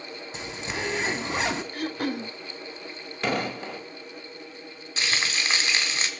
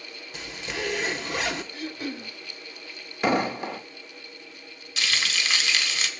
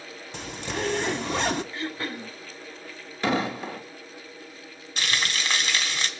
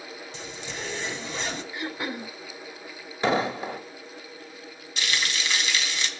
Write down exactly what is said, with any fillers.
(no speech)